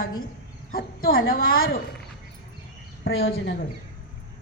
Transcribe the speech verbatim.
ಹತ್ತು ಹಲವಾರು ಪ್ರಯೋಜನಗಳು.